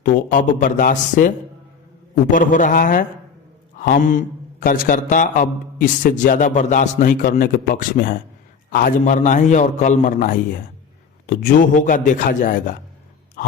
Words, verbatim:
तो अब बर्दाश्त से ऊपर हो रहा है। हम कर्जकर्ता अब इससे ज़्यादा बर्दाश्त नहीं करने के पक्ष में है। आज मरना ही है और कल मरना ही है, तो जो होगा देखा जाएगा।